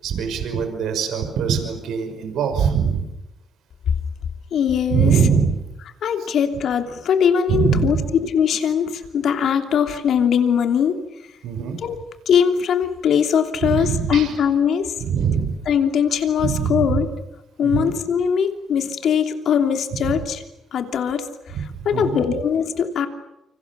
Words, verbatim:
especially when there's a personal gain involved. Yes, I get that. But even in those situations, the act of lending money can Mhm. came from a place of trust and kindness. The intention was good. Humans may make mistakes or misjudge others, but a willingness to act